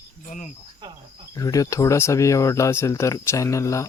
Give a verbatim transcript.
video थोडासा बी आवडला असेल तर चॅनलला